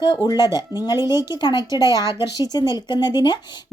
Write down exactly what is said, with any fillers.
ഉള്ളത് നിങ്ങളിലേക്ക് കണക്റ്റഡായി ആകർഷിച്ച് നിൽക്കുന്നതിന്